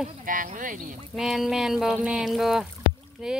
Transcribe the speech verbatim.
กลางเลยนี่แมนแมนบ่แมนบ่นี่